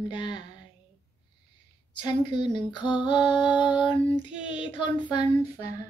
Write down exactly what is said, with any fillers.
ได้ฉันคือหนึ่งคนที่ทนฟันฝ่า